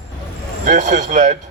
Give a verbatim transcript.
This is led